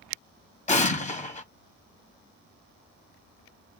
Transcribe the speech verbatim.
(no speech)